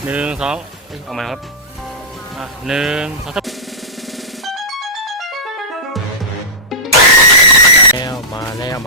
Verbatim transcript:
หนึ่งสองเอามาครับอ่ะหนึ่งสองสามแล้วมาแล้ว